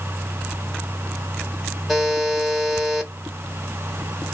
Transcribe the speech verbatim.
(no speech)